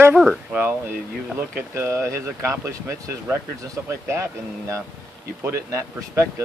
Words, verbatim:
ever. Well, you look at uh, his accomplishments, his records and stuff like that, and uh, you put it in that perspective.